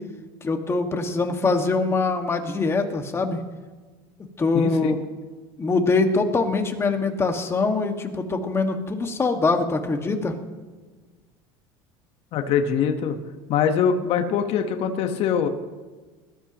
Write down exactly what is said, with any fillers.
que eu tô precisando fazer uma, uma dieta, sabe? Eu Sim, sim. tô, mudei totalmente minha alimentação e, tipo, eu tô comendo tudo saudável, tu acredita? Acredito. Mas eu, mas por quê? O que aconteceu?